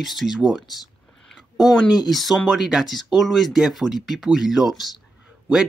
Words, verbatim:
to his words. Ooni is somebody that is always there for the people he loves, whether